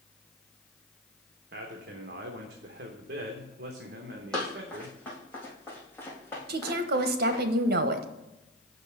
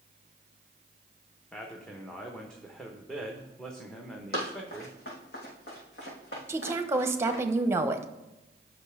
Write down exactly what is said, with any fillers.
Atherton and I went to the head of the bed, blessing him and the inspector. She can't go a step and you know it.